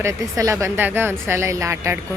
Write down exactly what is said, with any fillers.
ಪ್ರತಿ ಸಲ ಬಂದಾಗ ಒಂದ್ಸಲ ಇಲ್ಲಿ ಆಟ ಆಡ್ಕೊಂಡು